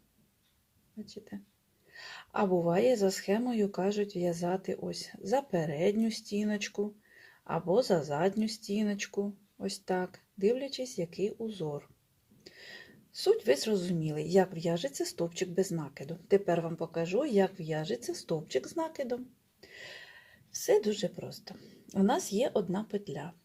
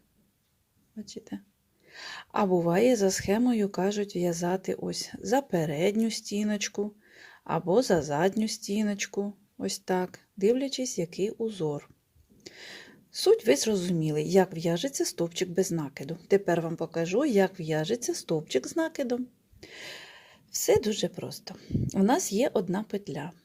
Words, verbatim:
Бачите? А буває, за схемою кажуть в'язати ось за передню стіночку або за задню стіночку. Ось так, дивлячись, який узор. Суть ви зрозуміли, як в'яжеться стовпчик без накиду. Тепер вам покажу, як в'яжеться стовпчик з накидом. Все дуже просто. У нас є одна петля.